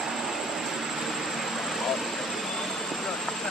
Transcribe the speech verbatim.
(no speech)